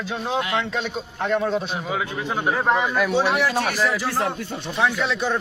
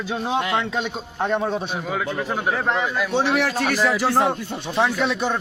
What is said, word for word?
জন্য fund collect আগে আমার কথা শুনুন। এই ভাই আমরা চিকিৎসার জন্য ফান্ড কালেক্ট